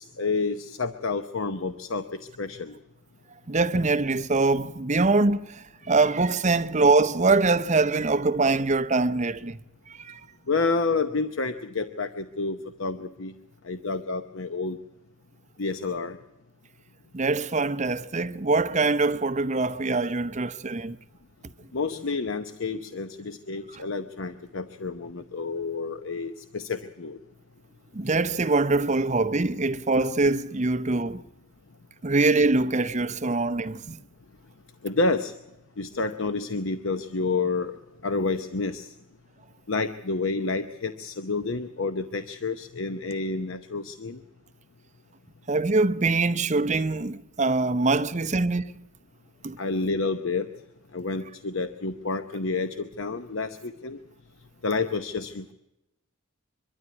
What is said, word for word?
a subtle form of self expression. Definitely. So, beyond uh, books and clothes, what else has been occupying your time lately? Well, I've been trying to get back into photography. I dug out my old D S L R. That's fantastic. What kind of photography are you interested in? Mostly landscapes and cityscapes. I love trying to capture a moment or a specific mood. That's a wonderful hobby. It forces you to really look at your surroundings. It does. You start noticing details you're otherwise miss, like the way light hits a building or the textures in a natural scene. Have you been shooting uh, much recently? A little bit. I went to that new park on the edge of town last weekend. The light was just